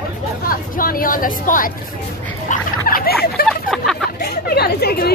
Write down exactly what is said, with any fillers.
Johnny on the spot. I gotta take a